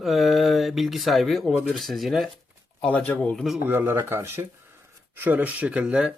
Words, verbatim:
e, bilgi sahibi olabilirsiniz yine alacak olduğunuz uyarılara karşı. Şöyle şu şekilde